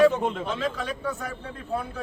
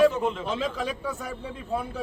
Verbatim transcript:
અમે કલેક્ટર સાહેબને બી ફોન